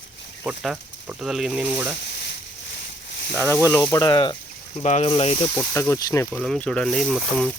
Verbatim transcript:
పొట్ట పొట్ట తగిలింది. నేను కూడా దాదాపుగా లోపల భాగంలో అయితే పొట్టకు వచ్చినాయి పొలం చూడండి, మొత్తం